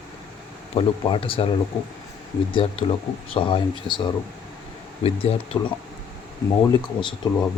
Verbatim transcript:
పలు పాఠశాలలకు విద్యార్థులకు సహాయం చేశారు. విద్యార్థుల మౌలిక వసతులు